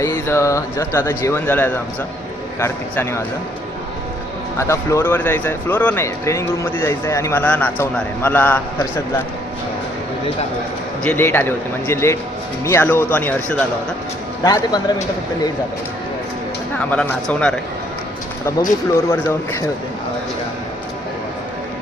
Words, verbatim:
Just आता जेवण झालं आहे आमचं, कार्तिकचं आणि माझं. आता फ्लोअरवर जायचं आहे, फ्लोअरवर नाही ट्रेनिंग रूममध्ये जायचं आहे आणि मला नाचवणार आहे. मला हर्षदला जे लेट आले होते, म्हणजे लेट मी आलो होतो आणि हर्षद आला होता, दहा ते पंधरा मिनटं फक्त लेट झालं होतं. आम्हाला नाचवणार आहे. आता बघू फ्लोअरवर जाऊन काय होते.